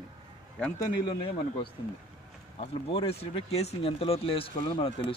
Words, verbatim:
ఎంత నీళ్ళు ఉన్నాయో మనకు వస్తుంది. అసలు బోర్ వేసేటప్పుడు కేసింగ్ ఎంత లోతులో వేసుకోవాలో మనకు తెలుస్తుంది.